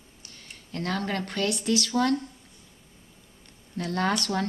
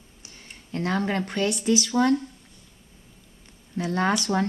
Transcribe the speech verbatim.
And now I'm going to press this one, and the last one